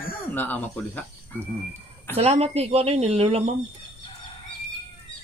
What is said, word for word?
Ano naama ko diha. Salamat ni ko ano yung nilula ma'am.